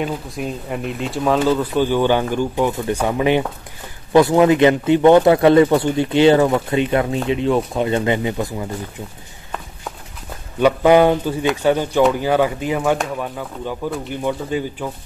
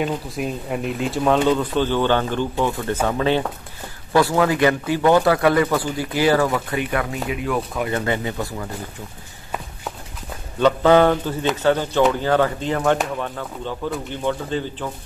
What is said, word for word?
ਇਹਨੂੰ ਤੁਸੀਂ ਨੀਲੀ ਚ ਮੰਨ ਲਓ ਦੋਸਤੋ, ਜੋ रंग रूप है तुहाडे सामने है। पशुओं की गिनती बहुत आ, कल्ले पशु की केयर वक्री करनी जिहड़ी औखा हो जाता इन्ने पशुओं के विचों। लत्तां तुसीं देख सकते हो चौड़ियां रखदी है मझ, हवाना पूरा भरूगी मुੱਢ ਦੇ ਵਿੱਚੋਂ।